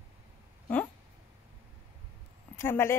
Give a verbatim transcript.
มาเล่น